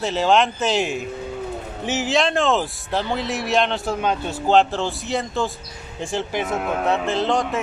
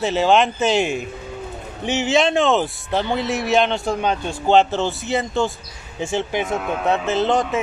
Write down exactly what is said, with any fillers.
Levante. Livianos, están muy livianos estos machos. cuatrocientos es el peso total del lote.